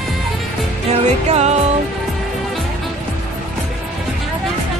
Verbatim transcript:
There we go.